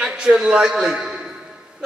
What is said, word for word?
action lightly.